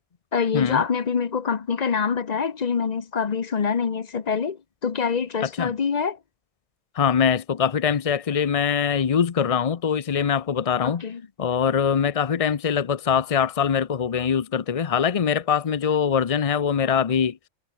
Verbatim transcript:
अ, ये जो हुँ। आपने अभी मेरे को कंपनी का नाम बताया एक्चुअली मैंने इसको अभी सुना नहीं है इससे पहले, तो क्या ये अच्छा। ट्रस्टवर्दी है? हाँ, मैं इसको काफ़ी टाइम से एक्चुअली मैं यूज़ कर रहा हूँ, तो इसलिए मैं आपको बता रहा हूँ। ओके। और मैं काफ़ी टाइम से, लगभग सात से आठ साल मेरे को हो गए हैं यूज़ करते हुए। हालांकि मेरे पास में जो वर्जन है वो मेरा अभी